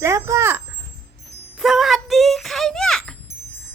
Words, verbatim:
แล้วก็สวัสดีใครเนี่ย